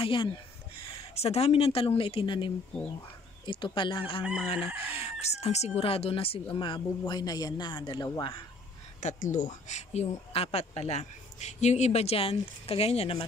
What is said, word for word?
Ayan, sa dami ng talong na itinanim ko, ito pa lang ang mga na, ang sigurado na sig mabubuhay na yan na dalawa, tatlo, yung apat pala. Yung iba dyan, kagaya niya naman,